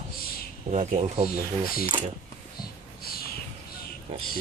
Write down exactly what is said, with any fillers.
without getting problems in the future. That's